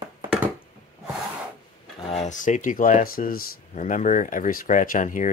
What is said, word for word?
Uh, safety glasses. Remember, every scratch on here